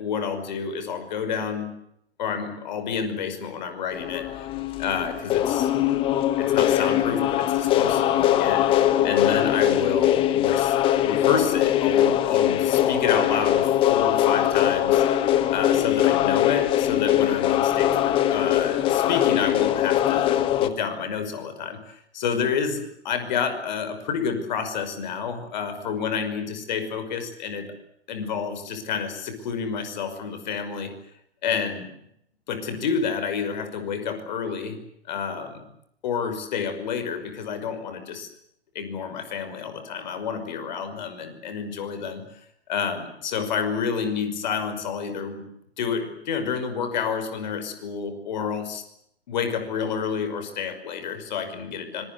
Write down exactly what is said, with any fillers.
what I'll do is I'll go down or I'm I'll be in the basement when I'm writing it, uh, 'cause it's it's not soundproof, but it's as close as we can get, and then I will just rehearse it. I'll I'll speak it out loud four or five times, uh, so that I know it, so that when I'm on stage, uh, speaking, I won't have to look down at my notes all the time. So there is I've got a a pretty good process now, uh, for when I need to stay focused, and it involves just kinda secluding myself from the family, and but to do that, I either have to wake up early, um, or stay up later because I don't wanna just ignore my family all the time. I wanna be around them and and enjoy them. Um, so if I really need silence, I'll either do it, you know, during the work hours when they're at school, or I'll s wake up real early or stay up later so I can get it done